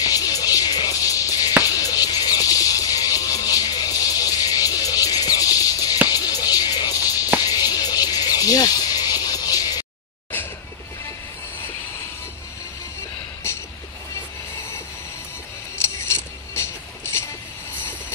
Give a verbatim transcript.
Yeah.